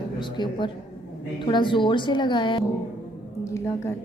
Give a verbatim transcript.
उसके ऊपर थोड़ा ज़ोर से लगाया, गीला कर